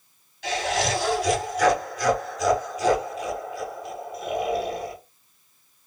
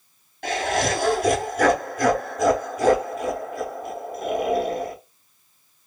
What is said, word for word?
(no speech)